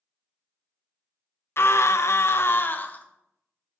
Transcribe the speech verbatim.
Ah!